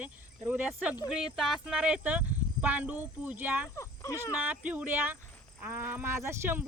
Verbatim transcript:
तर उद्या सगळी इथं असणार आहेत. पांडू, पूजा, कृष्णा, पिवड्या, माझा शंभू